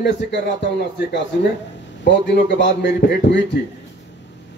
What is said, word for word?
में से कर रहा था उन्नासी इक्यासी में, बहुत दिनों के बाद मेरी भेंट हुई थी।